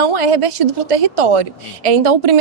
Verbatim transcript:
não é revertido para o território. Então, o primeiro